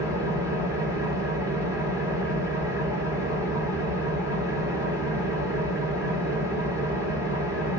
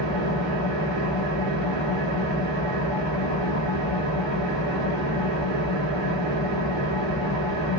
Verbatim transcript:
(no speech)